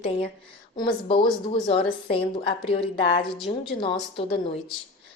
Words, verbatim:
tenha umas boas duas horas sendo a prioridade de um de nós toda noite.